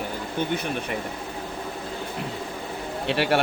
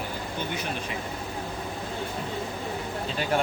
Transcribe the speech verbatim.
খুবই সুন্দর শাড়িটা। এটার কালার